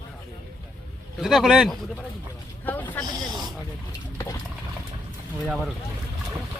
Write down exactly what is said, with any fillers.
জুতা খুলেন।